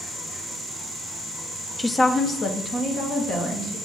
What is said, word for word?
She saw him slip a twenty dollar bill into